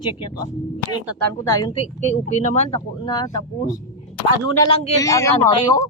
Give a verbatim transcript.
check ito. Yung tatan ko dahil kay, kay okay naman, tako na, tapos, ano na lang gid ang ano.